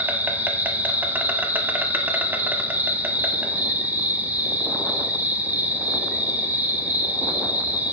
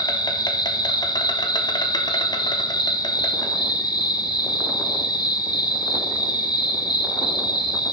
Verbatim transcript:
(no speech)